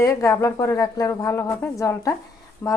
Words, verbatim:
গাবলার পরে রাখলে আরও ভালো হবে, জলটা